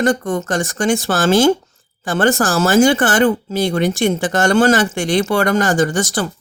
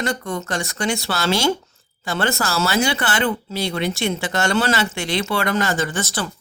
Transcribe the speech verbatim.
తనకు కలుసుకొని, స్వామి, తమరు సామాన్యులు కారు. మీ గురించి ఇంతకాలము నాకు తెలియపోవడం నా దురదృష్టం.